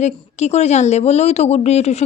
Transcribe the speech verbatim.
কি করে জানলে? বললো ওই তো গুড্ডু জেঠুর